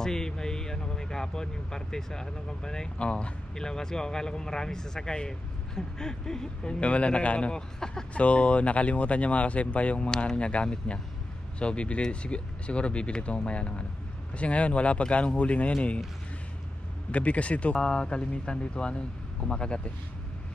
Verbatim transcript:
Kasi may ano kami kahapon, yung parte sa anong company. Oo. Ilabas ko, akala ko marami sasakay eh. Kung wala naka ano. So nakalimutan niya mga kasempa yung mga ano niya, gamit niya. So bibili, sig siguro bibili ito mamaya ng ano. Kasi ngayon wala pa ganong huli ngayon eh. Gabi kasi ito uh, kalimitan dito ano eh, kumakagat eh.